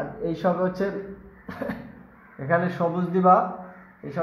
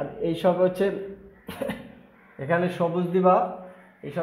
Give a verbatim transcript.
এই সব হচ্ছে এখানে সবুজ দিবা।